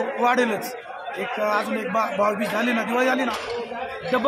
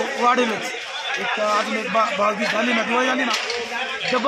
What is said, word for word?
वाढेलच. एक अजून एक बा भाऊबीज झाली ना, दिवाळी आली ना, डबल